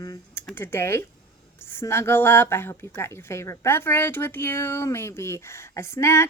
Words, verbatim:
And today, snuggle up. I hope you've got your favorite beverage with you, maybe a snack